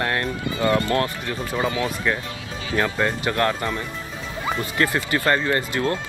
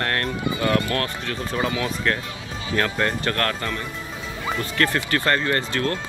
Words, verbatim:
and mask जो सबसे बड़ा मॉस्क है यहाँ पे जकार्ता में, उसके पचपन यूएसडी वो